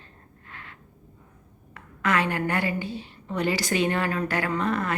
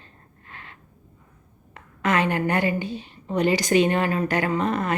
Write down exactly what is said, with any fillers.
ఆయన అన్నారండి, ఒలేటి శ్రీను అని ఉంటారమ్మా,